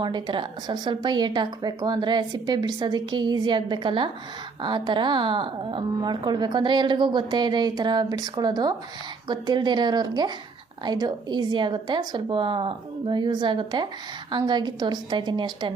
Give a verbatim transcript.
ಈ ಥರ ಸ್ವಲ್ಪ ಸ್ವಲ್ಪ ಏಟು ಹಾಕಬೇಕು, ಅಂದರೆ ಸಿಪ್ಪೆ ಬಿಡಿಸೋದಕ್ಕೆ ಈಸಿ ಆಗಬೇಕಲ್ಲ ಆ ಥರ ಮಾಡ್ಕೊಳ್ಬೇಕು. ಅಂದರೆ ಎಲ್ರಿಗೂ ಗೊತ್ತೇ ಇದೆ ಈ ಥರ ಬಿಡಿಸ್ಕೊಳ್ಳೋದು, ಗೊತ್ತಿಲ್ಲದೆ ಇರೋರಿಗೆ ಇದು ಈಸಿ ಆಗುತ್ತೆ, ಸ್ವಲ್ಪ ಯೂಸ್ ಆಗುತ್ತೆ, ಹಂಗಾಗಿ ತೋರಿಸ್ತಾ ಇದ್ದೀನಿ ಅಷ್ಟೇ.